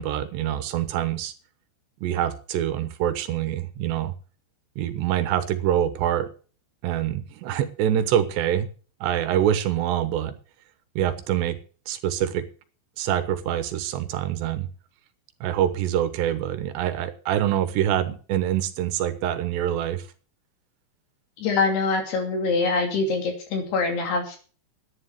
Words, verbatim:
but you know, sometimes we have to, unfortunately, you know, we might have to grow apart, and and it's okay. I I wish him well, but we have to make specific sacrifices sometimes, and I hope he's okay. But yeah, I I, I don't know if you had an instance like that in your life. Yeah, no, absolutely. I do think it's important to have